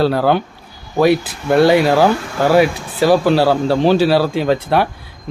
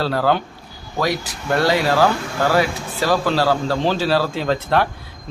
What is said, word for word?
நிறம், ஒயிட் வெள்ளை நிறம், ரெட் சிவப்பு நிறம், இந்த மூன்று நிறத்தையும் வச்சு தான்